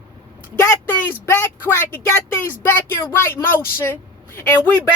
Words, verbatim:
Get things back cracking, get things back in right motion, and we back.